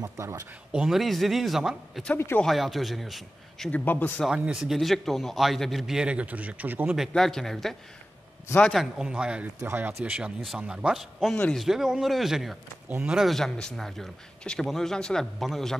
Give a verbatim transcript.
formatlar var. Onları izlediğin zaman e, tabii ki o hayata özeniyorsun. Çünkü babası, annesi gelecek de onu ayda bir bir yere götürecek. Çocuk onu beklerken evde zaten onun hayal ettiği hayatı yaşayan insanlar var. Onları izliyor ve onlara özeniyor. Onlara özenmesinler diyorum. Keşke bana özenseler, bana özen